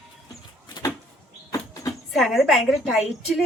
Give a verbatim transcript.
സംഗതി ഭയങ്കര ടൈറ്റിൽ